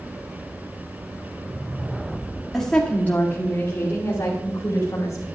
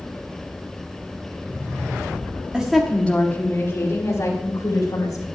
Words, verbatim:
A second door communicating, as I concluded from its